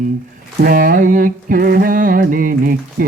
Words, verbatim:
വായിക്കുവാനെനിക്ക്